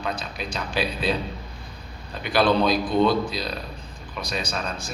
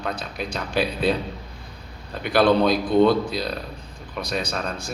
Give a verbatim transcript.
capek-capek gitu ya. Tapi kalau mau ikut ya, kalau saya saran